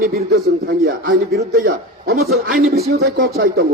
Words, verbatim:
বিরুদ্ধে जों थांगिया आइनि बिरुद्धया अमसल आइनि बिसिङाव थाइ कक साहित्य